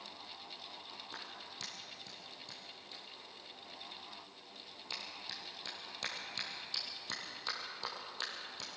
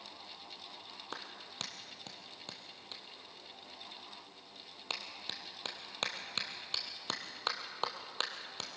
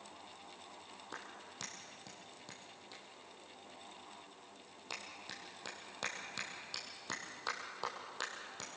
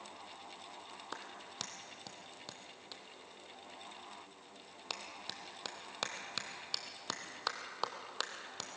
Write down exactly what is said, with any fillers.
(no speech)